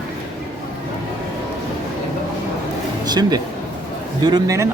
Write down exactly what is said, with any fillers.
Şimdi dürümlerin